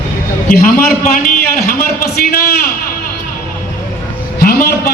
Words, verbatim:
कि हमार पानी और हमार पसीना हमार